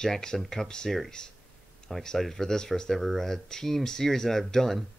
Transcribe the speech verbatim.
Jackson Cup Series. I'm excited for this first ever uh, team series that I've done.